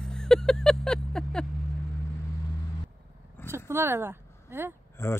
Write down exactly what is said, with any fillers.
Çıktılar eve. E? Evet.